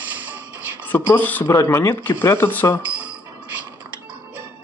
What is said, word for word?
Все просто: собирать монетки, прятаться.